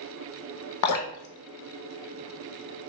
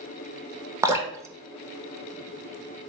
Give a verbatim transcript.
(no speech)